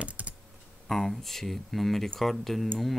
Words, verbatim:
Ah, sim, numerical del numero